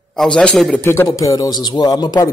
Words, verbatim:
I was actually able to pick up a pair of those as well. I'm gonna probably